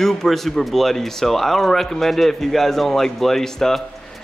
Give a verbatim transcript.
super, super bloody. So I don't recommend it if you guys don't like bloody stuff.